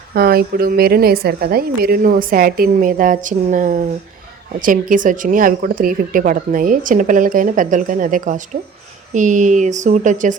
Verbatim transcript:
ఇప్పుడు మెరూన్ వేసారు కదా, ఈ మెరూన్ శాటిన్ మీద చిన్న చెమ్కీస్ వచ్చినాయి. అవి కూడా త్రీ ఫిఫ్టీ పడుతున్నాయి. చిన్నపిల్లలకైనా పెద్దలకైనా అదే కాస్ట్. ఈ సూట్ వచ్చేసి